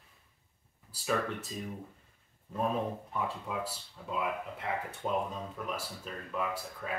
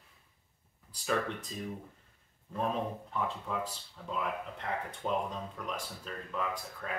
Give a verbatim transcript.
Start with two normal hockey pucks. I bought a pack of twelve of them for less than thirty bucks at Crafty.